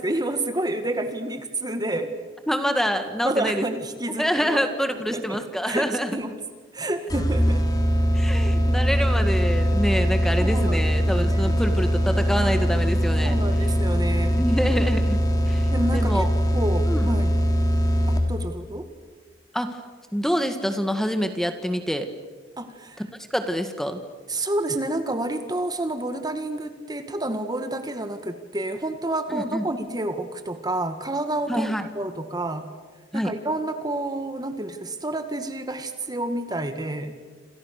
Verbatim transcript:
今すごい腕が筋肉痛で。あ、まだ治ってないです。引きずってプルプルしてますか。慣れるまでね、なんかあれですね。多分そのプルプルと戦わないとダメですよね。そうなんですよね。でもなんか結構、はい。あ、どうぞどうぞ。あ、どうでしたその初めてやってみて。あ、楽しかったですか？そうですね。なんか割とそのボルダリングってただ登るだけじゃなくって、本当はこうどこに手を置くとか、体をどうはいはい。使うとか、なんはかいい。ろんなこう、なんていうんですか、ストラテジーが必要みたいで。